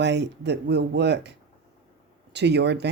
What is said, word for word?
way that will work to your advantage.